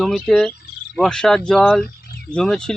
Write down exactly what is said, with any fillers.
জমিতে বর্ষার জল জমেছিল।